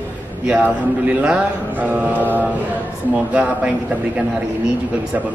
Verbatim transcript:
Ya alhamdulillah, uh, semoga apa yang kita berikan hari ini juga bisa